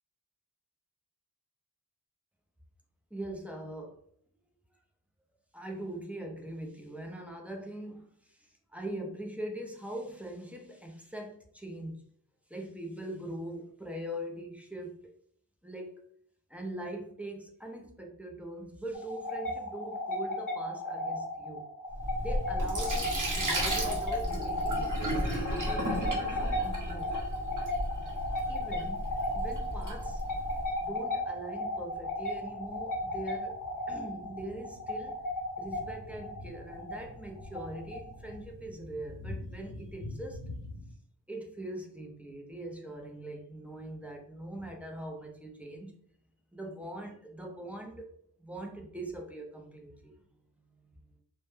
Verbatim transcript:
Yes, uh, I totally agree with you. And another thing I appreciate is how friendship accept change. Like people grow, priorities shift, like and life takes unexpected turns. But true friendship don't hold the past against you. They allow you to evolve without making you feel small. Even when paths don't align perfectly anymore, there there is still respect and care, and that maturity in friendship is rare. But when it exists, it feels deeply reassuring, like knowing that no matter how much you change, the bond the bond won't disappear completely.